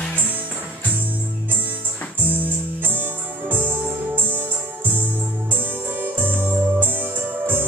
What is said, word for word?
(no speech)